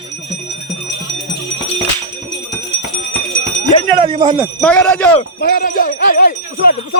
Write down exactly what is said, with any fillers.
என்னடா நீ மகன் மகாராஜா மகாராஜா ஏய் ஏய் புசாட்டு புசாட்டு